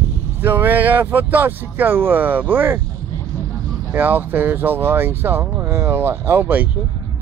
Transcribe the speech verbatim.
Het is alweer uh, fantastico, uh, broer. Ja, achter zal wel één staan, uh, een beetje.